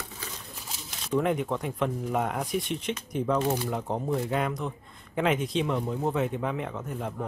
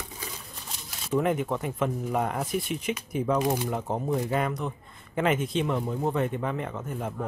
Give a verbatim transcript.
Túi này thì có thành phần là axit citric, thì bao gồm là có mười gam thôi. Cái này thì khi mà mới mua về thì ba mẹ có thể là bỏ